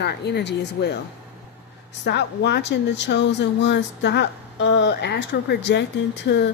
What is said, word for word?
our energy as well. Stop watching The Chosen One. Stop uh, astral projecting to